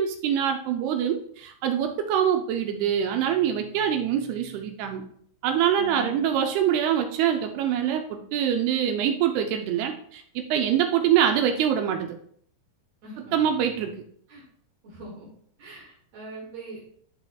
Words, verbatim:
ஸ்கின்னா இருக்கும்போது, அது ஒத்துக்காம போயிடுது. அதனால நீங்க வைக்காதீங்கன்னு சொல்லி சொல்லிட்டாங்க. அதனால நான் ரெண்டு வருஷம் முடிய தான் வச்சேன். அதுக்கப்புறம் மேல பொட்டு வந்து மை பொட்டு வைக்கிறதில்ல. இப்ப எந்த பொட்டுமே அது வைக்க விட மாட்டுது. சுத்தமா போயிட்டுருக்கு. ஓ! அ இப்ப